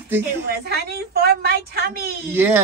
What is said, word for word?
It was honey for my tummy. Yeah.